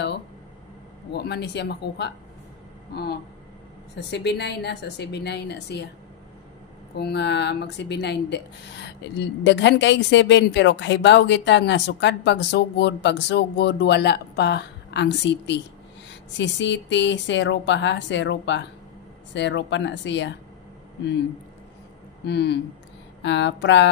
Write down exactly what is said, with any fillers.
Wa man ni siya makuha. Oh. Sa seventy-nine na, sa seventy-nine na siya. Kung uh, mag seventy-nine, daghan kaig seven, pero kahibaw kita nga sukad pagsugod, pagsugod, wala pa ang city. Si city, zero pa ha, zero pa. Zero pa na siya. Hmm. Hmm. Uh, pra